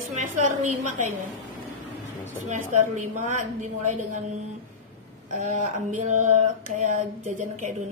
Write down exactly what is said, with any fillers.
Semester lima kayaknya. Semester lima dimulai dengan uh, ambil kayak jajan kayak donat.